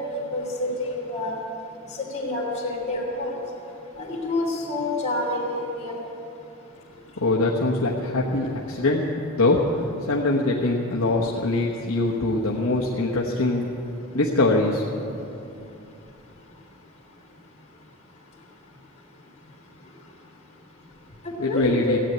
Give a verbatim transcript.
people sitting, uh, sitting outside their homes. Uh, it was so charming and real. Oh, that sounds like a happy accident, though. Sometimes getting lost leads you to the most interesting discoveries. It It really really did.